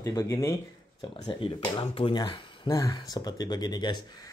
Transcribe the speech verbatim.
Seperti begini, coba saya hidupin lampunya. Nah, seperti begini guys.